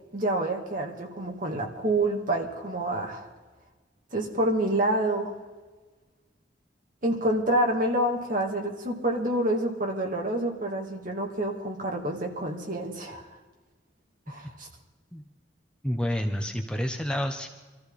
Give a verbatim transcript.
ya voy a quedar yo como con la culpa y como, ah. Entonces por mi lado, encontrármelo, aunque va a ser súper duro y súper doloroso, pero así yo no quedo con cargos de conciencia. Bueno, sí, por ese lado sí.